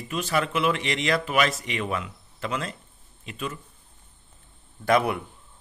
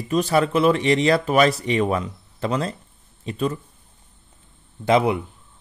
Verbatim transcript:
ইটো সার্কলৰ area twice এ one তাৰমানে ইটোৰ ডাবল